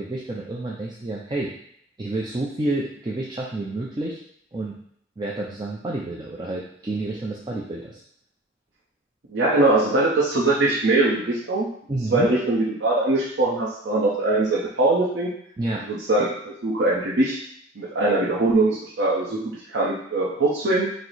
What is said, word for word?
Gewicht und irgendwann denkst du dir, hey, ich will so viel Gewicht schaffen wie möglich und werde dann sagen Bodybuilder oder halt geh in die Richtung des Bodybuilders. Ja, genau, also da gibt es tatsächlich mehrere Richtungen. Mhm. Zwei Richtungen, die du gerade angesprochen hast, waren auf der einen Seite Powerlifting. Ja. Sozusagen, ich versuche ein Gewicht mit einer Wiederholungszahl so gut ich kann äh, hochzuheben.